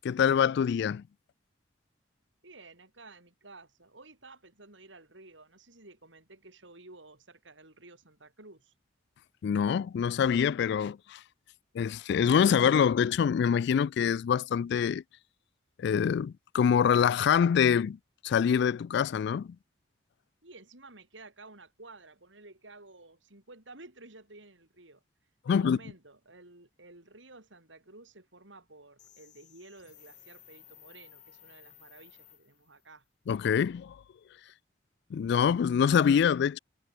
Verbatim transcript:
¿Qué tal va tu día? Bien, acá en mi casa. Hoy estaba pensando ir al río. No sé si te comenté que yo vivo cerca del río Santa Cruz. No, no sabía, pero este, es bueno saberlo. De hecho, me imagino que es bastante eh, como relajante salir de tu casa, ¿no? Y encima me queda acá una cuadra. Ponerle que hago cincuenta metros y ya estoy en el río. Te No, pues, comento, el, el río Santa Cruz se forma por el deshielo del glaciar Perito Moreno, que es una de las maravillas que tenemos acá. ok. No, pues no sabía, de hecho.